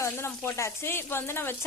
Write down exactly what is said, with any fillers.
வந்து நம்ம போட்டாச்சு. இப்போ வந்து நம்ம